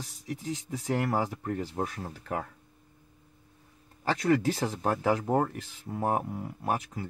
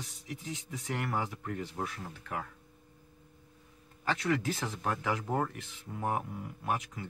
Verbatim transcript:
it is the same as the previous version of the car. Actually, this as a dashboard is mu much con